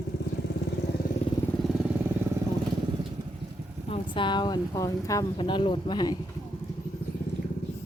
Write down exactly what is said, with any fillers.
น้องสาวอันพอค่ำเพิ่นเอารถมาให้